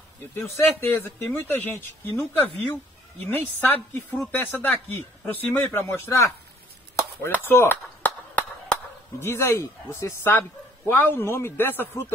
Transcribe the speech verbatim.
Eu tenho certeza que tem muita gente que nunca viu e nem sabe que fruta é essa daqui. Aproxima aí para mostrar. Olha só. Me diz aí, você sabe qual é o nome dessa fruta?